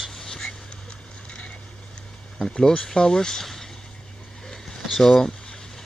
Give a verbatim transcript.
and close flowers. So